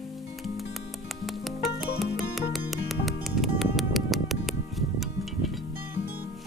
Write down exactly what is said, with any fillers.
(no speech)